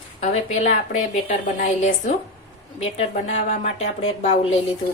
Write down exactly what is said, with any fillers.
હવે પહેલા આપણે બેટર બનાવી લેશું। બેટર બનાવવા માટે આપણે એક બાઉલ લઈ લીધું